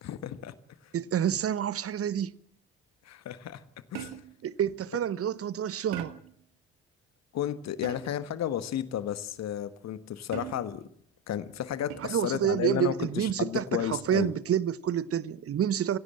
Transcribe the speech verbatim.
إيه- انا ازاي ما اعرفش حاجه زي دي؟ إيه- انت فعلا جاوبت موضوع الشهرة. كنت يعني كان حاجة بسيطة، بس آه، كنت بصراحة ال- كان في حاجات حاجه أثرت بسيطه يا عليا ابني يا إن ابني، أنا ما كنتش الميمز حد بتاعتك كويس حرفيا أوي. بتلم في كل الدنيا، الميمز بتاعتك